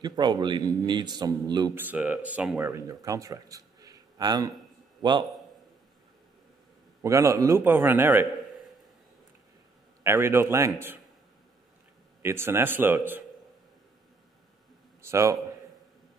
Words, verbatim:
you probably need some loops uh, somewhere in your contract. And, well, we're going to loop over an array, array.length. It's an S load. So